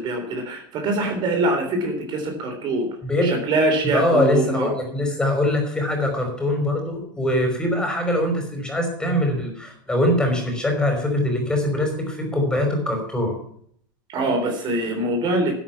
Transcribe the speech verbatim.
بيها وكده، فكذا حد قال لي على فكرة أكياس الكرتون بيب شكلها شيك اه لسه هقول لك ورفرف. لسه هقول لك في حاجه كرتون برضو، وفي بقى حاجه لو انت س- مش عايز تعمل، لو انت مش بتشجع لفكره الاكياس البلاستيك، في كوبايات الكرتون. اه بس موضوع